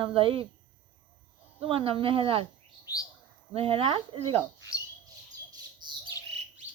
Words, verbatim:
জাহিদ, তোমার নাম মেহরাজ। মেহরাজ, এদিকে